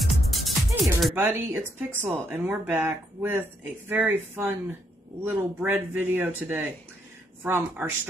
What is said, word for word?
Hey everybody, it's Pixel, and we're back with a very fun little bread video today from our